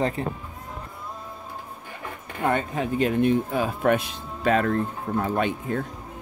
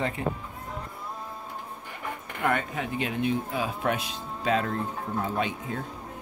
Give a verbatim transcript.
Second. Alright, had to get a new uh, fresh battery for my light here.